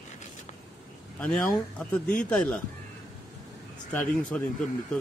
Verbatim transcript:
Ani ang ato di tayo la starting so dito dito